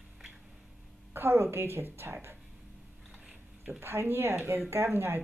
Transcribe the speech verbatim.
corrugated type. The Pioneer is galvanized